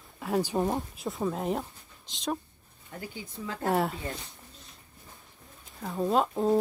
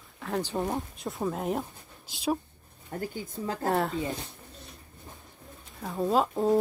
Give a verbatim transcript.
هانتوما شوفوا معايا، شفتوا هذا كيتسمى كاطير ها هو.